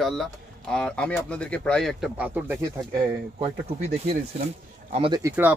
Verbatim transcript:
ইনশাআল্লাহ। আর আমি আপনাদেরকে প্রায় একটা আতর দেখিয়ে থাকি, কয়েকটা টুপি দেখিয়ে দিয়েছিলাম। আমাদের ইকরা